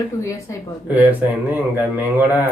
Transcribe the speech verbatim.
Two years అయిపోతుంది two years అయింది. ఇంకా మేము కూడా